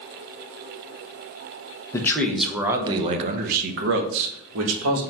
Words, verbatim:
The trees were oddly like undersea growths, which puzzled